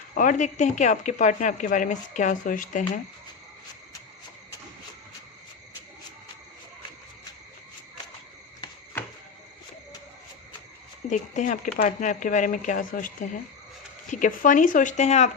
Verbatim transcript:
और देखते हैं कि आपके पार्टनर आपके बारे में क्या सोचते हैं। देखते हैं आपके पार्टनर आपके बारे में क्या सोचते हैं। ठीक है, फ़नी सोचते हैं आप